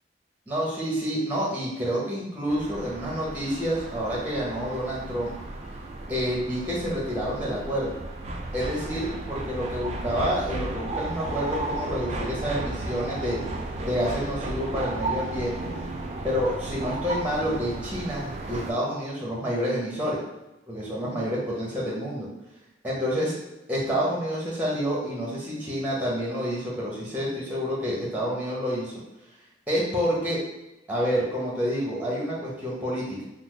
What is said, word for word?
No, sí, sí, no, y creo que incluso en unas noticias, ahora que ganó Donald Trump, eh, vi que se retiraron del acuerdo. Es decir, porque lo que buscaba, eh, lo que busca es un acuerdo es como reducir esas emisiones de, de gases nocivos para el medio ambiente. Pero si no estoy mal, lo que es China y Estados Unidos son los mayores emisores, porque son las mayores potencias del mundo. Entonces, Estados Unidos se salió, y no sé si China también lo hizo, pero sí sé, estoy seguro que Estados Unidos lo hizo. Es porque, a ver, como te digo, hay una cuestión política.